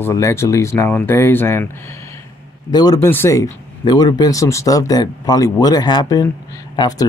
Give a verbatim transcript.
allegedly nowadays, and they would have been safe. There would have been some stuff that probably would have happened after